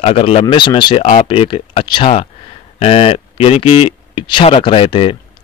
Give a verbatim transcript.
अगर लंबे समय से आप एक अच्छा यानी कि इच्छा रख रहे थे